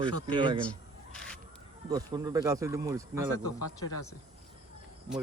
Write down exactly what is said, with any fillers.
সত্যি লাগেন দশ পনেরোটা গাছ হইলে মরিচ কিনা লাগবে পাঁচ ছয়টা আছে